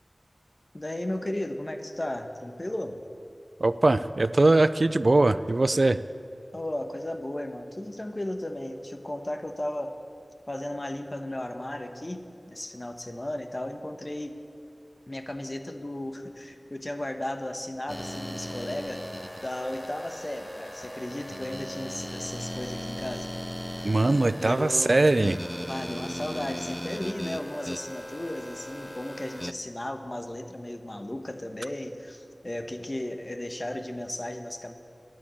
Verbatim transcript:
Daí, meu querido, como é que tu tá? Tranquilo? Opa, eu tô aqui de boa. E você? Ô, coisa boa, irmão. Tudo tranquilo também. Deixa eu contar que eu tava fazendo uma limpa no meu armário aqui, esse final de semana e tal. Eu encontrei minha camiseta do. Eu tinha guardado assinado assim dos colegas da oitava série, cara. Você acredita que eu ainda tinha esse- essas coisas aqui em casa? Mano, oitava Deu. série. Ah, deu uma saudade. Sempre li, né? Algumas assinaturas, assim, como que a gente assinava, algumas letras meio maluca também. É, o que que deixaram de mensagem nas camisetas